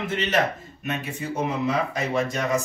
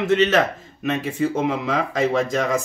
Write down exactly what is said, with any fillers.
alhamdulillah nanke fi o mama ay wajaga